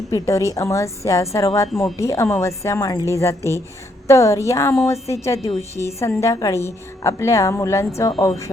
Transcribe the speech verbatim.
पिठोरी अमावस्या सर्वात मोठी अमावस्या मानली जाते. तर या अमावस्येच्या दिवशी संध्याकाळी आपल्या मुलांचं औषध